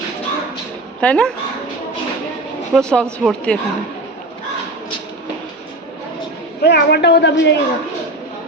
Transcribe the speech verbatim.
তাই না? পুরো সক্স ভর্তি এখানে। আমারটা